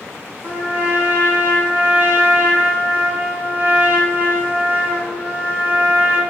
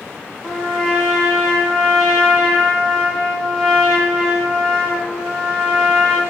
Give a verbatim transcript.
(no speech)